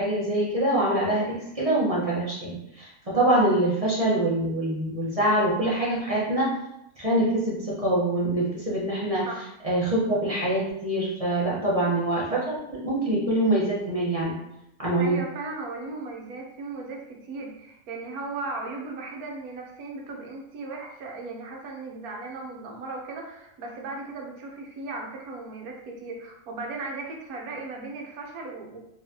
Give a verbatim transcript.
حاجة زي كده وعاملة عليها X كده وما رجعناش تاني. فطبعًا الفشل وال وال والزعل وكل حاجة في حياتنا خلّينا نكتسب ثقة ونكتسب إن إحنا صح. آآ خبرة في الحياة كتير، فلأ طبعًا هو الفشل ممكن يكون له مميزات كمان يعني عن أيوه عيوب. فعلًا هو ليه مميزات، فيه مميزات كتير، يعني هو عيوبه الوحيدة إن نفسيًا بتبقي أنتِ وحشة، يعني حاسة إنِك زعلانة ومتدمرة وكده، بس بعد كده بتشوفي فيه على فكرة مميزات كتير، وبعدين عايزاكِ تفرّقي ما بين الفشل و